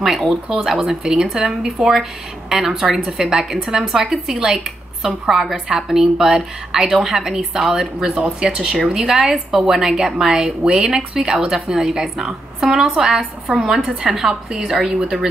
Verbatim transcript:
my old clothes. I wasn't fitting into them before, and I'm starting to fit back into them. So I could see like some progress happening, but I don't have any solid results yet to share with you guys. But when I get my weigh next week, I will definitely let you guys know. Someone also asked, from one to ten, how pleased are you with the results